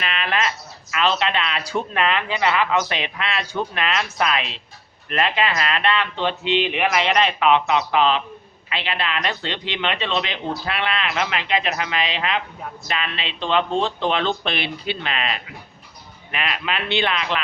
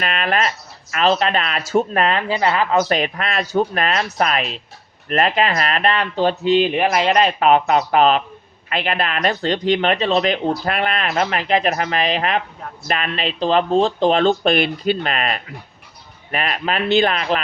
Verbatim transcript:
นานและเอากระดาษชุบน้ำใช่ไหมครับเอาเศษผ้าชุบน้ำใส่แล้วก็หาด้ามตัวทีหรืออะไรก็ได้ตอกตอกตอกไอกระดาษหนังสือพิมพ์มันก็จะลงไปอุดข้างล่างแล้วมันก็จะทำไมครับดันในตัวบูทตัวลูกปืนขึ้นมานะมันมีหลากหลาย